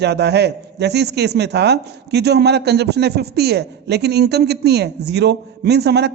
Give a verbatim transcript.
ज़्यादा है। जैसे इस केस में था कि जो हमारा कंजप्शन है फिफ्टी है लेकिन इनकम कितनी है, जीरो, मीन्स हमारा